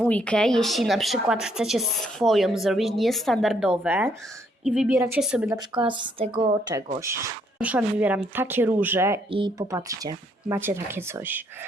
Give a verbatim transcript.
dwójkę, jeśli na przykład chcecie swoją zrobić, niestandardowe i wybieracie sobie na przykład z tego czegoś. Na przykład wybieram takie róże i popatrzcie, macie takie coś.